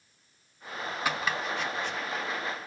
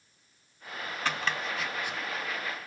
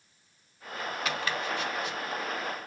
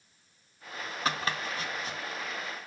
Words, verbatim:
(no speech)